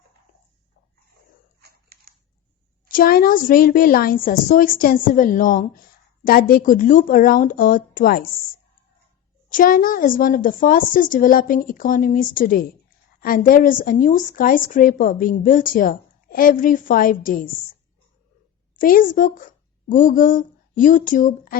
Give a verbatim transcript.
China's railway lines are so extensive and long that they could loop around Earth twice. China is one of the fastest developing economies today, and there is a new skyscraper being built here every five days. Facebook, Google, YouTube, and